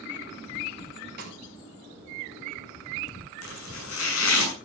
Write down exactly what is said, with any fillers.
(no speech)